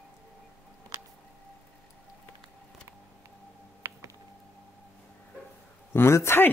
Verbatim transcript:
我们的菜